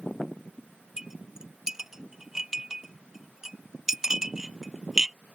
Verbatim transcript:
(no speech)